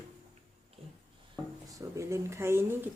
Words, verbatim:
Okay. So, bilin kain ni kita